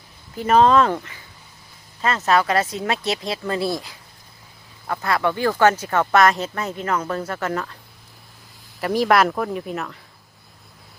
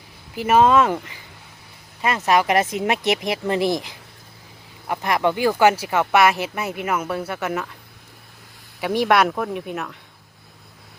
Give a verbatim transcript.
พี่น้องทางสาวกาฬสินธุ์มาเก็บเห็ดมื้อนี้เอาภาพเอาวิวก่อนสิเข้าป่าเห็ดมาให้พี่น้องเบิ่งซะก่อนเนาะก็มีบ้านคนอยู่พี่น้อง